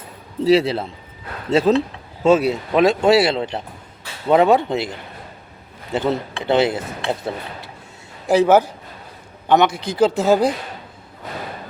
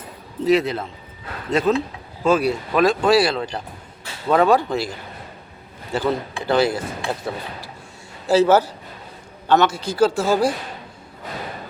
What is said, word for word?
দিয়ে দিলাম, দেখুন হয়ে গিয়ে হয়ে গেল, এটা বরাবর হয়ে গেল, দেখুন এটা হয়ে গেছে একশো। এইবার আমাকে কি করতে হবে,